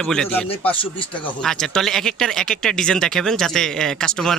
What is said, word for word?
বলে দিন পাঁচশো বিশ টাকা। আচ্ছা তাহলে এক একটার এক একটা ডিজাইন দেখাবেন যাতে কাস্টমার